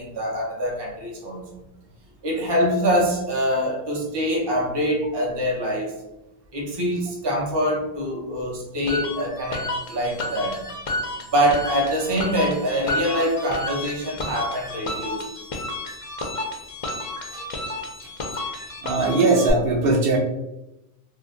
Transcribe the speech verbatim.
in the other countries also. It helps us uh, to stay update uh, their lives. It feels comfort to uh, stay uh, connect like that. But at the same time, a real life conversation happen reduced. Uh, yes, uh, people chat